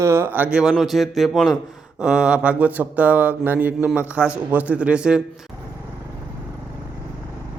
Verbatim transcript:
આગેવાનો છે તે પણ આ ભાગવત સપ્તાહ જ્ઞાન યજ્ઞમાં ખાસ ઉપસ્થિત રહેશે।